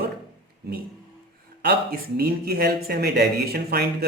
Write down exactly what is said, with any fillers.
Mean. अब इस mean की हेल्प से हमें डेविएशन फाइंड